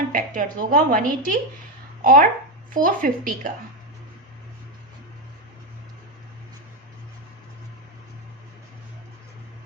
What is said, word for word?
Factors होगा one eighty और four fifty का।